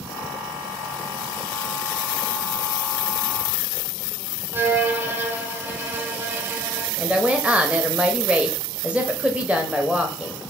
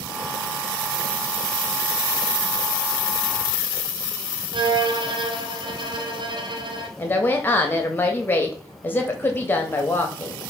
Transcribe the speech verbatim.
And I went on at a mighty rate, as if it could be done by walking.